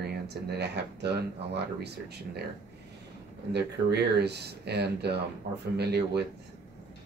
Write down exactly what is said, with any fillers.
and that have done a lot of research in their in their careers and um, are familiar with